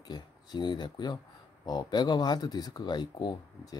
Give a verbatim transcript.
이렇게 진행이 됐고요. 어, 백업 하드 디스크가 있고 이제